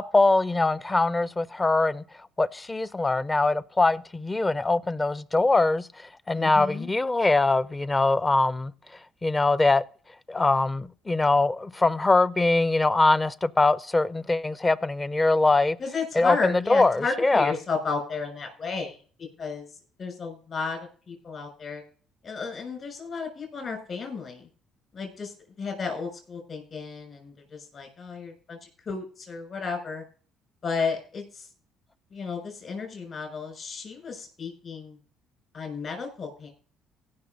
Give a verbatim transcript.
couple, you know, encounters with her and what she's learned. Now it applied to you and it opened those doors, and now Mhm. you have, you know, um, you know, that um, you know, from her being, you know, honest about certain things happening in your life, 'Cause it's it opened the hard. Yeah, it's doors. hard to put Yeah. yourself out there in that way because there's a lot of people out there, and, uh, and there's a lot of people in our family, like just they have that old school thinking, and they're just like, oh, you're a bunch of coots or whatever. But it's, you know, this energy model, she was speaking on medical pain.